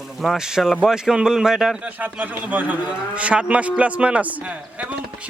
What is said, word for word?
মাশাআল্লাহ। বয়স কেমন বললেন ভাই এটার? সাত মাস প্লাস মাইনাস। হ্যাঁ, এবং